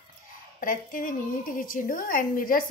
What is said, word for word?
ప్రతిదీ నీట్గా ఇచ్చిండు. And mirrors